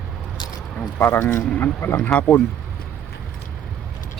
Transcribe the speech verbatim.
Parang ano pa lang hapon.